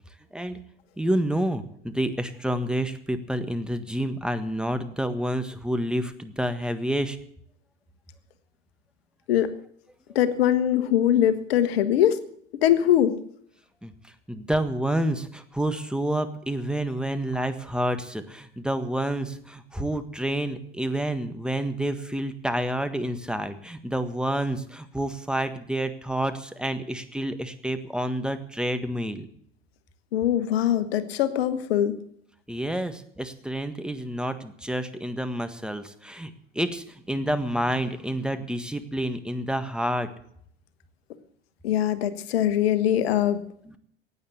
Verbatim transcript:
And you know, the strongest people in the gym are not the ones who lift the heaviest. L- that one who lived the heaviest? Then who? The ones who show up even when life hurts, the ones who train even when they feel tired inside, the ones who fight their thoughts and still step on the treadmill. Oh wow, that's so powerful. Yes, strength is not just in the muscles, it's in the mind, in the discipline, in the heart. Yeah, that's a really uh,